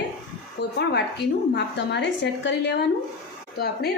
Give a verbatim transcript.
કોઈપણ વાટકીનું માપ તમારે સેટ કરી લેવાનું. તો આપણે